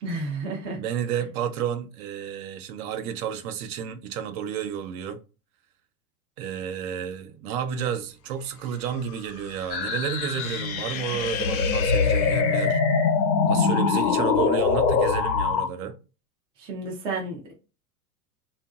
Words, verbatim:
Beni de patron e, şimdi Ar-Ge çalışması için İç Anadolu'ya yolluyor. E, Ne yapacağız? Çok sıkılacağım gibi geliyor ya. Nereleri gezebilirim? Var mı oralarda bana tavsiye edeceğin yerler? Az şöyle bize İç Anadolu'yu anlat da gezelim ya oraları. Şimdi sen